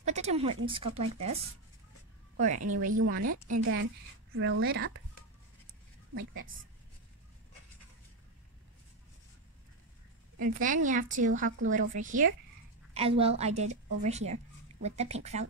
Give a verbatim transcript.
put the Tim Hortons cup like this, or any way you want it, and then roll it up like this. And then you have to hot glue it over here, as well I did over here with the pink felt.